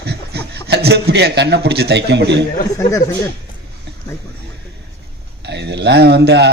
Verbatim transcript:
அது எப்படியா கண்ணை பிடிச்சி தைக்க முடியும்? இதெல்லாம் வந்து